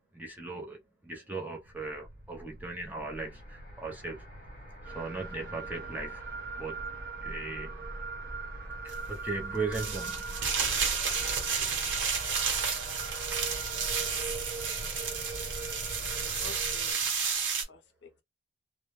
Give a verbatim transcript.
the slow the slow of uh, of returning our lives ourselves. So not a perfect life, but a but a present one. Perspective.